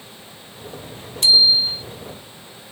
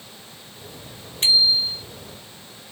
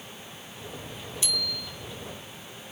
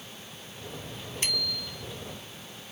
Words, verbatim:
(no speech)